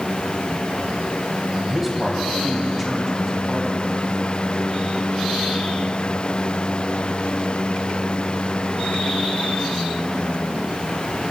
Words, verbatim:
His part of the church was a part of it.